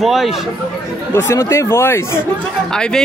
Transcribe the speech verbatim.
Voz. Você não tem voz. Aí vem